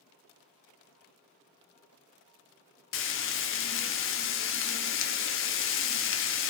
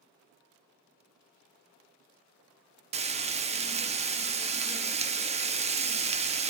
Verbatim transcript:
(no speech)